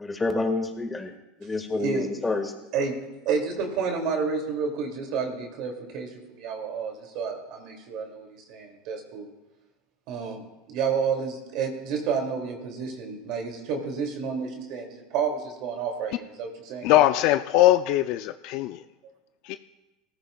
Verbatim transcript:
But if everybody wants to speak, hey, it is what it yeah. is. The stories. Hey, hey, just a point of moderation real quick, just so I can get clarification from Yahweh all, just so I, I make sure I know what he's saying. That's cool. Um, Yahweh all is, just so I know your position. Like, is it your position on this? You're saying Paul was just going off right here. Is that what you're saying? No, I'm saying Paul gave his opinion.